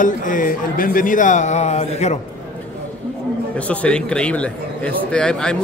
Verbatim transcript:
Eh, el bienvenida a Ligero. Eso sería increíble. Este, hay, hay